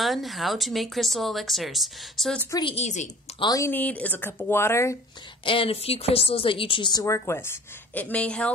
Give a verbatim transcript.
on how to make crystal elixirs. So it's pretty easy. All you need is a cup of water and a few crystals that you choose to work with. It may help